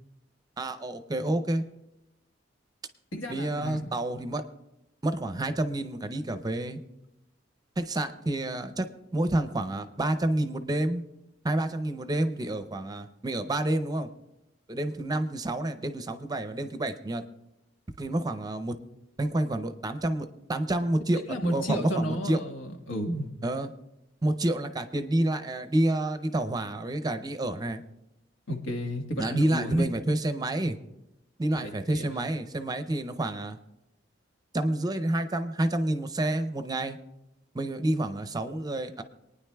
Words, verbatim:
À ok ok. Tính ra Đi là uh, tàu thì mất mất khoảng hai trăm nghìn một cả đi cả về. Khách sạn thì uh, chắc mỗi thằng khoảng uh, ba trăm nghìn một đêm, hai ba trăm nghìn một đêm, thì ở khoảng uh, mình ở ba đêm đúng không? Ở đêm thứ năm thứ sáu này, đêm thứ sáu thứ bảy và đêm thứ bảy chủ nhật thì mất khoảng uh, một quanh quanh khoảng độ tám trăm tám trăm một triệu, một khoảng triệu khoảng một triệu. Ừ. Ờ, một triệu là cả tiền đi lại, đi uh, đi tàu hỏa với cả đi ở này. Ok. À, đi lại thì mình phải thuê xe máy, đi lại phải thuê xe máy, xe máy thì nó khoảng trăm rưỡi đến hai trăm hai trăm nghìn một xe một ngày. Mình đi khoảng sáu người, à,